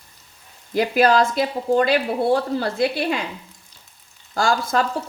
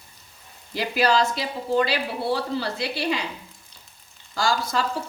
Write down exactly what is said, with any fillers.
ये प्याज के पकोड़े बहुत मज़े के हैं, आप सब